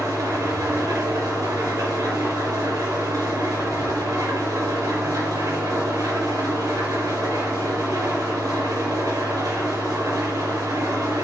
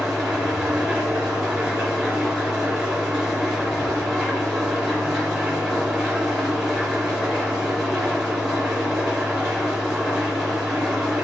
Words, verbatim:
(no speech)